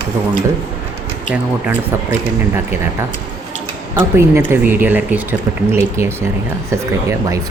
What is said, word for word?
അതുകൊണ്ട് തേങ്ങ കൂട്ടാണ്ട് സെപ്പറേറ്റ് തന്നെ ഉണ്ടാക്കിയതാട്ടോ. അപ്പോൾ ഇന്നത്തെ വീഡിയോ എല്ലാവർക്കും ഇഷ്ടപ്പെട്ടെങ്കിൽ ലൈക്ക് ചെയ്യുക, ഷെയർ ചെയ്യുക, സബ്സ്ക്രൈബ് ചെയ്യുക. ബൈ.